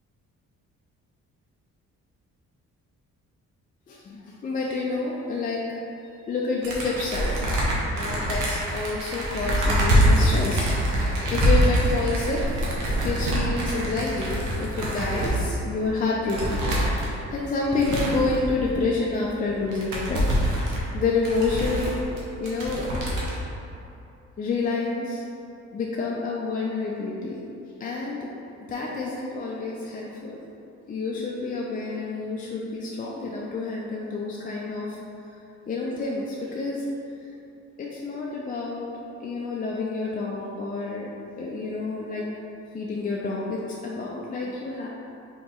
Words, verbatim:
But you know, like, look at the flip side. Uh, that's also causing stress. If your pet falls sick, your feelings is likely. If it dies, you are happy. And some people go into depression after losing a pet. Their emotion, you know, reliance become a vulnerability. And that isn't always helpful. You should be aware and you should be strong enough to handle those kind of, you know, things, because it's not about, you know, loving your dog or, uh, you know, like feeding your dog. It's about like you have